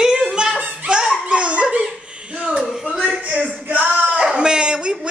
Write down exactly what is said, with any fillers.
He's my spot dude. Dude, Flick is gone. Man, we. we